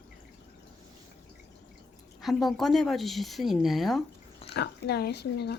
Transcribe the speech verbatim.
한번 꺼내봐 주실 수 있나요? 아, 네, 알겠습니다.